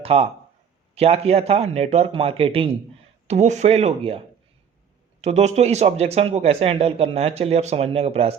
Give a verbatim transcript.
था, क्या किया था, नेटवर्क मार्केटिंग, तो वो फेल हो गया। तो दोस्तों इस ऑब्जेक्शन को कैसे हैंडल करना है, चलिए आप समझने का प्रयास